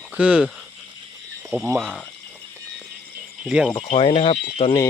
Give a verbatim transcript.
คือผมมาเลี้ยงบักหอยนะครับตอนนี้